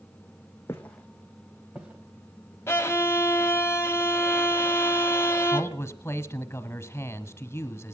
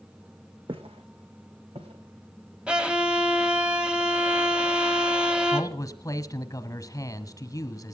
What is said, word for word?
Gold was placed in the governor's hands to use as